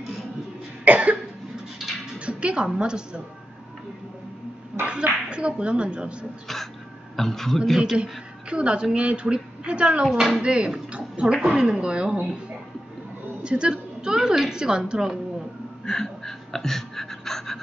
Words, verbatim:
두께가 안 맞았어. 큐가, 큐가 고장난 줄 알았어. 안 보여. 근데 이렇게. 이제 큐 나중에 조립해달라고 그러는데 턱 바로 풀리는 거예요. 제대로 쪼여서 있지가 않더라고.